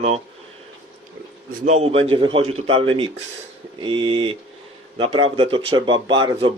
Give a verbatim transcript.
No, znowu będzie wychodził totalny miks i naprawdę to trzeba bardzo